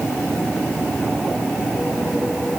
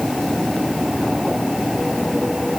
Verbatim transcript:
(no speech)